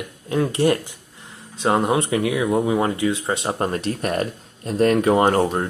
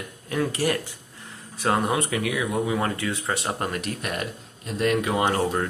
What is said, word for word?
and get. So on the home screen here, what we want to do is press up on the D-pad and then go on over